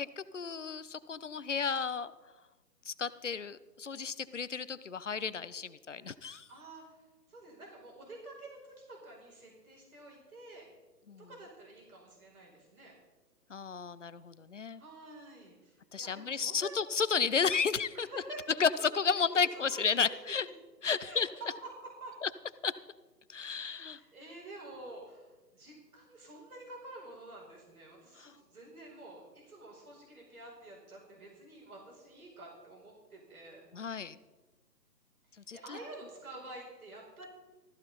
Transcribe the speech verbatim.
結局そこの部屋使ってる掃除してくれてる時は入れないしみたいな。ああ、そうです。なんかもうお出かけの時とかに設定しておいて、とかうん。だったらいいかもしれないですね。ああ、なるほどね。はい。いや、私あんまりでもほんとに外外に出ないんで、だからそこが問題かもしれない。ええ、でも、実家にそんなにかかるものなんですね。私ちょっと全然もう、いつも掃除機でピャーってやっちゃって、別に私いいかって思ってて。はい。そう、で、絶対ああいうの使う場合ってやっぱ